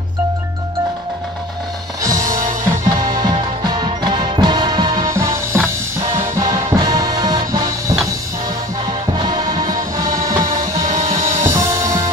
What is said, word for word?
(no speech)